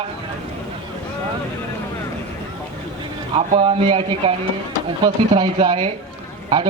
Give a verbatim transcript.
आपण या ठिकाणी उपस्थित राहायचं आहे।